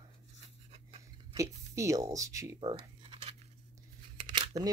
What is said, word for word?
it feels cheaper.